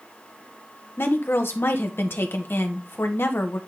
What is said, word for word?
Many girls might have been taken in, for never were